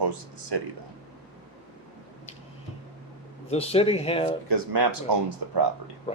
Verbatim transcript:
close to the city then? The city has... Because MAPS owns the property.